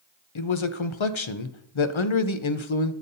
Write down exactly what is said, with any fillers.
It was a complexion that under the influence